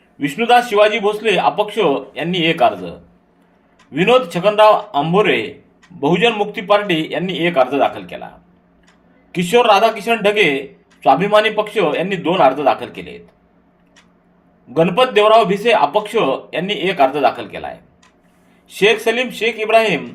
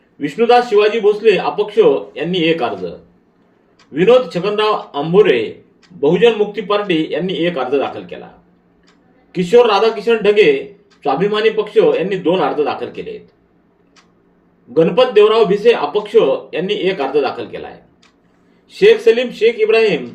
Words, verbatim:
विष्णुदास शिवाजी भोसले अपक्ष यांनी एक अर्ज, विनोद छगनराव आंभोरे बहुजन मुक्ती पार्टी यांनी एक अर्ज दाखल केला. किशोर राधाकिशन ढगे स्वाभिमानी पक्ष यांनी दोन अर्ज दाखल केले. गणपत देवराव भिसे अपक्ष यांनी एक अर्ज दाखल केला आहे. शेख सलीम शेख इब्राहिम